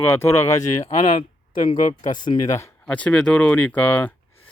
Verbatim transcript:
돌아가지 않았던 것 같습니다. 아침에 들어오니까